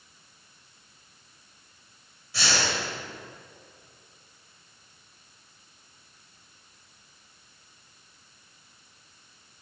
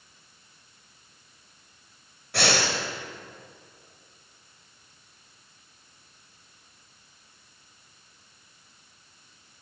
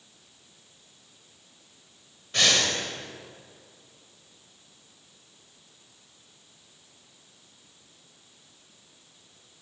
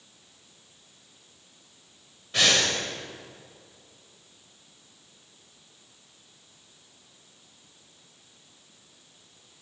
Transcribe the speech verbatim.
(no speech)